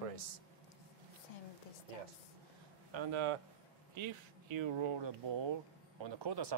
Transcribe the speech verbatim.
place. Same distance. Yes. And uh, if you roll the ball on the quarter